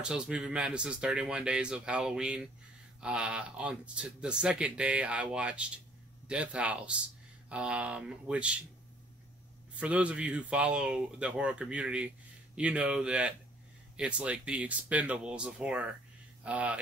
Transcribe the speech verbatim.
Marcel's Movie Madness's thirty-one Days of Halloween. Uh, on t the second day, I watched Death House, um, which, for those of you who follow the horror community, you know that it's like the Expendables of horror. Uh,